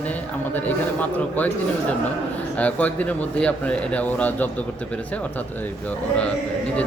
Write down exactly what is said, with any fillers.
আমাদের এখানে মাত্র কয়েকদিনের জন্য কয়েকদিনের মধ্যেই আপনার এটা ওরা জব্দ করতে পেরেছে, অর্থাৎ ওরা নিজে